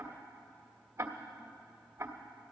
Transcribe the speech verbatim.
(no speech)